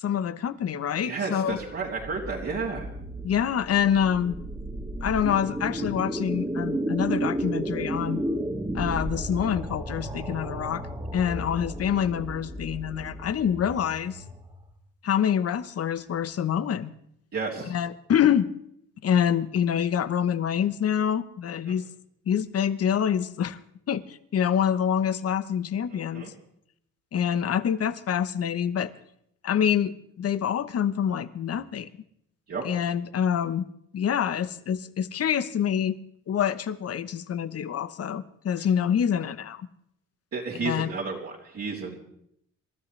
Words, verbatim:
some of the company, right? Yes, So that's right. I heard that. Yeah. yeah, and um, I don't know. I was actually watching an, another documentary on uh, the Samoan culture, speaking of The Rock, and all his family members being in there. And I didn't realize how many wrestlers were Samoan. Yes. And and you know, you got Roman Reigns now that he's he's big deal. He's you know one of the longest lasting champions, and I think that's fascinating. But I mean, they've all come from like nothing, Yep. and um, yeah, it's it's it's curious to me what Triple H is going to do also because you know he's in it now, I- He's and another one. He's a